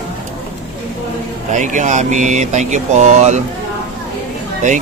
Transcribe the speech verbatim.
Thank you, Ami. Thank you, Paul.